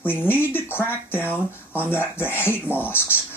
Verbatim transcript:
We need to crack down on the, the hate mosques.